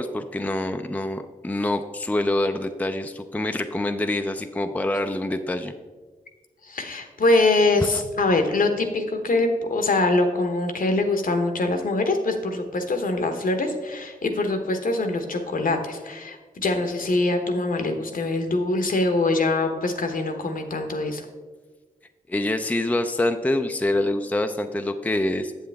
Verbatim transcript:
pues porque no, no, no suelo dar detalles. ¿Tú qué me recomendarías así como para darle un detalle? Pues, a ver, lo típico que, o sea, lo común que le gusta mucho a las mujeres, pues por supuesto son las flores y por supuesto son los chocolates. Ya no sé si a tu mamá le guste el dulce o ella pues casi no come tanto de eso. Ella sí es bastante dulcera, le gusta bastante lo que es